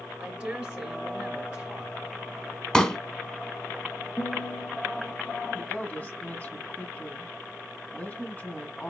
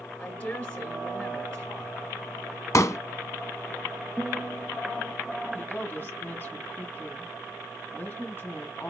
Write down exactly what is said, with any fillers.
I dare say you will never talk. The eldest makes me quickly. Let him join all